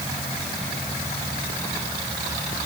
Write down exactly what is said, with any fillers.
(no speech)